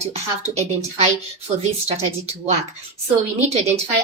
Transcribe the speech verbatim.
you have to identify for this strategy to work. So we need to identify